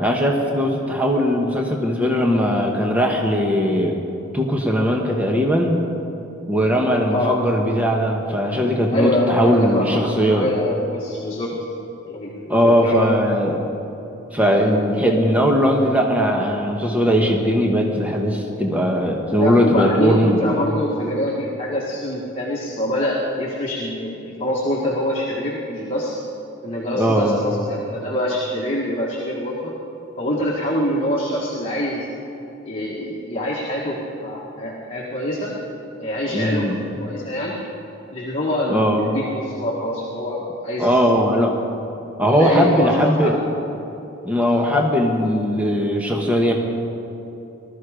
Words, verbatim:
انا شايف نقطة تحول المسلسل بالنسبة لي لما كان راح لتوكو سلامانكا تقريبا، ورمى لما فجر البتاع ده، فانا شايف دي كانت نقطة تحول من الشخصيات. اه ف ف من اول لحظة لا انا المسلسل بدأ يشدني، بقت الأحداث تبقى زي ما بيقولوا تبقى وفي تمر. انت برضه خلي بالك من حاجه، السيزون الخامس هو بدأ يفرش ان خلاص وولتر هو الشرير مش جاس، ان جاس جاس اه خلاص ما ما بقاش شرير، بيبقى شرير وولتر. فوولتر اتحول من ان هو الشخص اللي عايز ي- يعيش حياته ح- حياة كويسة، يعيش عياله أمم. كويسة يعني، لان هو اه بيديك نص بقى خلاص، هو عايز اه لا هو يلاقي حب خلاص حب. راحة. ما هو حب ال- الشخصية دي